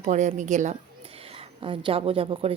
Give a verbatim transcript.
পরে আমি গেলাম, যাবো যাবো করে